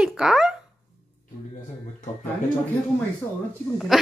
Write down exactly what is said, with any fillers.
그러니까? 우리가 뭐 겹, 겹, 아니, 계속 있어. 찍으면 돼.